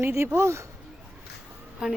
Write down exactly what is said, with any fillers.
পানি দিব।